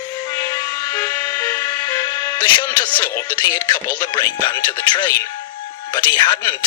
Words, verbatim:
The shunter thought that he had coupled the brake van to the train, but he hadn't.